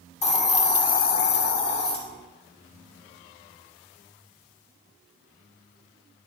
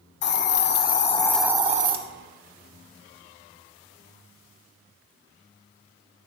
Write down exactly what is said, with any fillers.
(no speech)